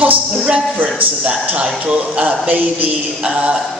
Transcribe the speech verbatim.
The reference of that title uh, may be uh,